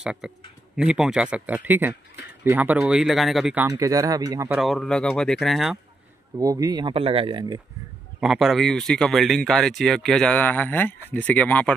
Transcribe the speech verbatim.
सकता नहीं पहुंचा सकता, ठीक है। तो यहाँ पर वही लगाने का भी काम किया जा रहा है। अभी यहाँ पर और लगा हुआ देख रहे हैं आप, वो भी यहाँ पर लगाए जाएंगे। वहाँ पर अभी उसी का वेल्डिंग कार्य किया जा रहा है, जैसे कि वहाँ पर